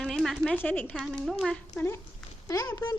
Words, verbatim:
ทางนี้มาแม่เช็ดอีกทางหนึ่งลูกมามาเนี่ยมาเนี่ยเพื่อน